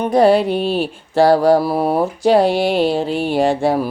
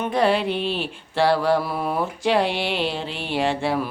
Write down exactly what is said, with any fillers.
ഗരി തവ മൂർച്ചയേറിയതം